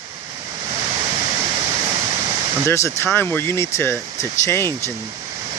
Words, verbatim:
And there's a time where you need to, to change and